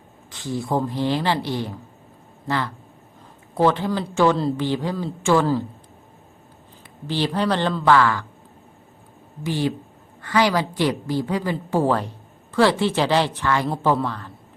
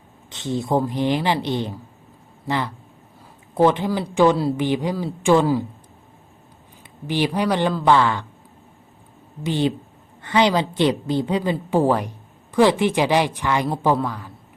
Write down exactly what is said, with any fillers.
ขี่ข่มเหงนั่นเองนะโกรธให้มันจนบีบให้มันจนบีบให้มันลำบากบีบให้มันเจ็บบีบให้มันป่วยเพื่อที่จะได้ใช้งบประมาณ